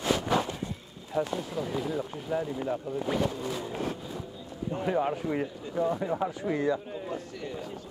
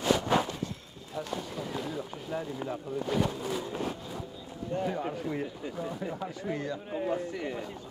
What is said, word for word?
حسن نشرح في القشيش العالي من العقبه ديال يعرف شويه يعرف شويه